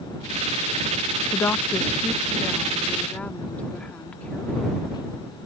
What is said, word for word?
The doctor stooped down and examined the hand carefully.